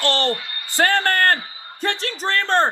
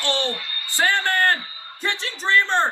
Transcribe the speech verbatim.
Uh-oh. Sandman! Kitchen Dreamer!